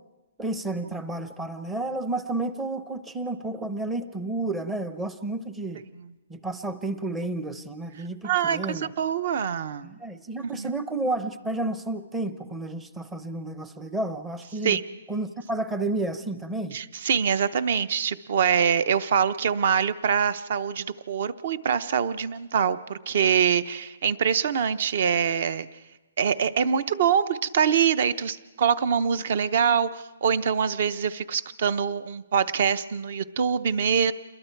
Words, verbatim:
pensando em trabalhos paralelos, mas também estou curtindo um pouco a minha leitura, né? Eu gosto muito de, de passar o tempo lendo, assim, né? Desde Ai, coisa pequeno. boa! É, e você já percebeu como a gente perde a noção do tempo quando a gente está fazendo um negócio legal? Eu acho que Sim. quando você faz academia é assim também? Sim, exatamente. Tipo, é, eu falo que eu malho para a saúde do corpo e para a saúde mental, porque é impressionante, é, é, é- é muito bom, porque tu tá ali, daí tu coloca uma música legal, ou então às vezes eu fico escutando um podcast no YouTube mesmo.